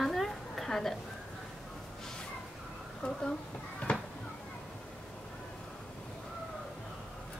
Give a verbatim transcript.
Color, color. Hold on.